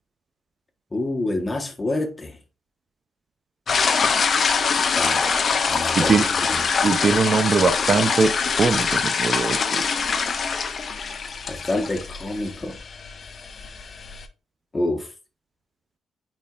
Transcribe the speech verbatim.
Uh, el más fuerte. Ah, Y tiene, y tiene un nombre bastante cómico, te puedo decir. bastante cómico. Uf.